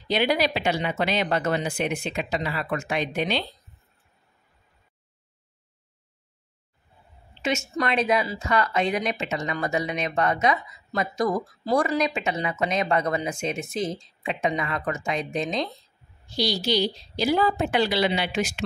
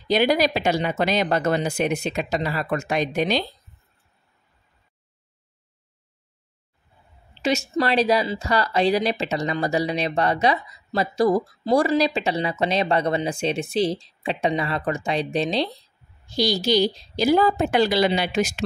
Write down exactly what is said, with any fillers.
ಎರಡನೇ ಪೆಟಲ್ನ ಕೊನೆಯ ಭಾಗವನ್ನು ಸೇರಿಸಿ ಕಟ್ಟನ್ನು ಹಾಕೊಳ್ತಾ ಇದ್ದೇನೆ. ಟ್ವಿಸ್ಟ್ ಮಾಡಿದಂಥ ಐದನೇ ಪೆಟಲ್ನ ಮೊದಲನೇ ಭಾಗ ಮತ್ತು ಮೂರನೇ ಪೆಟಲ್ನ ಕೊನೆಯ ಭಾಗವನ್ನು ಸೇರಿಸಿ ಕಟ್ಟನ್ನು ಹಾಕೊಳ್ತಾ ಇದ್ದೇನೆ. ಹೀಗೆ ಎಲ್ಲ ಪೆಟಲ್ಗಳನ್ನು ಟ್ವಿಸ್ಟ್